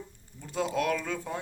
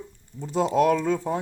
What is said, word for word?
burada ağırlığı falan